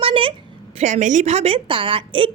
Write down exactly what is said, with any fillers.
মানে ফ্যামিলিভাবে তারা এক